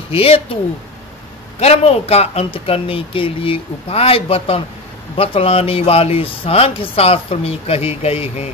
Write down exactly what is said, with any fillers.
हेतु कर्मों का अंत करने के लिए उपाय बतन बतलाने वाले सांख्य शास्त्र में कहे गए हैं।